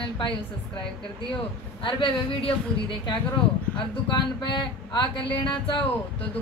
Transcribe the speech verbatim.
Channel पाई subscribe कर दियो और वे वीडियो पूरी देखा करो। और दुकान पे आकर लेना चाहो तो